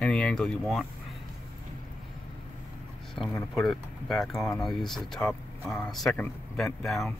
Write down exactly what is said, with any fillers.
any angle you want. So I'm going to put it back on. I'll use the top uh, second vent down.